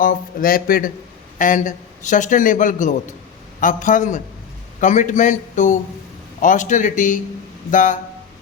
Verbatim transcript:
of rapid and sustainable growth, a firm commitment to austerity, the